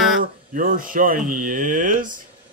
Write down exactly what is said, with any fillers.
Your shiny is...